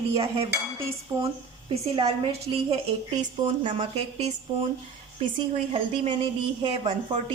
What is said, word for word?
लिया है one teaspoon, पिसी लाल मिर्च ली है एक टीस्पून, नमक एक टीस्पून, पिसी हुई हल्दी मैंने ली है वन फोर्टी